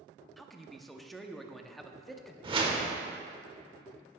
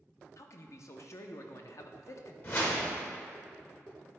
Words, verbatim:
How can you be so sure you are going to have a fit condition?